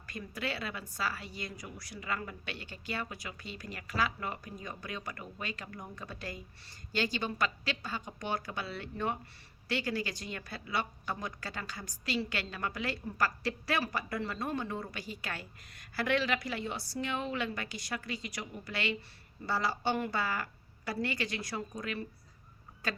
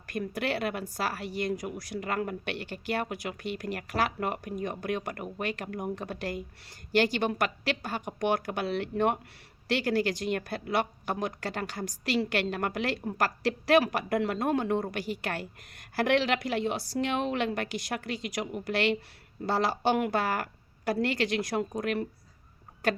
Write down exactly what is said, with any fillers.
พิมพ์เตะระบันสะให้ยิงจงอุชนรังบันเปยกแก้วกับจงพีพญาคลาดเนาะเป็นหยอกเบรียวปัดเอาไว้กำลองกับบัดเดย์ยากีบำปัดติบหักกระปอดกับบัลลิเนาะตีกันนี่กับจิงยาเพชรล็อกกับหมดกระดังคำสติงกันนำมาไปเลยอุปัดติบเต้มปัดดันมโนมโนรูไปฮิไก่ฮันเรลรับพิลายอสเงาลังบากิชักรีกิจงอุเบลบาลาองบากันนี่กับจิงชงกุริม